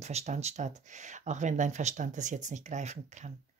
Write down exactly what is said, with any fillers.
Verstand statt, auch wenn dein Verstand das jetzt nicht greifen kann.